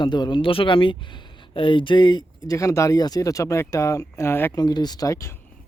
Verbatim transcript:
জানতে পারবেন। দর্শক আমি এই যেই যেখানে দাঁড়িয়ে আছে এটা হচ্ছে আপনার একটা এক নং গেটের স্ট্রাইক।